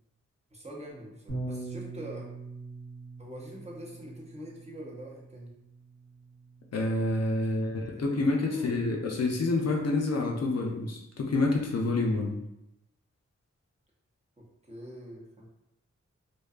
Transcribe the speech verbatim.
بس هو جامد بصراحة. بس شفت هو عايزين فاضل لسه اللي توكيو ماتت فيه ولا ده واحد تاني؟ آه... طوكيو ماتت في أصل السيزون خمسة ده نزل على تو فوليومز، طوكيو ماتت في فوليوم واحد. اوكي فهمت.